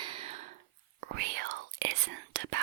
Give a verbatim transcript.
Real isn't about